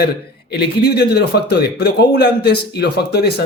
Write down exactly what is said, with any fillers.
el equilibrio entre los factores procoagulantes y los factores